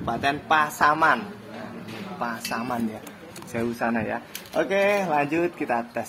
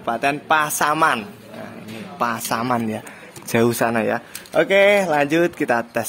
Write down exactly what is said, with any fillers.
Kabupaten Pasaman. Nah, Pasaman ya, jauh sana ya. Oke, lanjut kita tes.